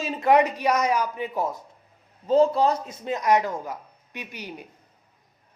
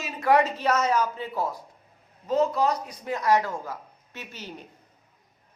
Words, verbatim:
Incurred किया है आपने कॉस्ट, वो कॉस्ट इसमें ऐड होगा पीपीई में।